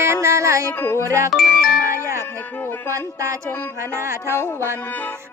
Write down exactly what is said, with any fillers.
นอะไรคู่รักไม่มาอยากให้คู่ควันตาชมพนาเทาวัน